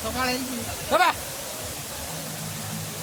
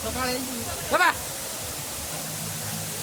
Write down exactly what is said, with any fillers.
বাবা